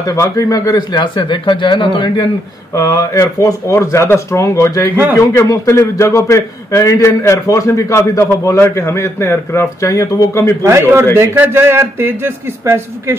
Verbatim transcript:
वाकई में अगर इस लिहाज से देखा जाए ना तो इंडियन एयरफोर्स और ज्यादा स्ट्रांग हो जाएगी। हाँ। क्योंकि मुख्तलिफ जगहों पे इंडियन एयरफोर्स ने भी काफी दफा बोला है कि हमें इतने एयरक्राफ्ट चाहिए, तो वो कमी पूरी हो जाएगी। और देखा जाए यार तेजस की स्पेसिफिकेशन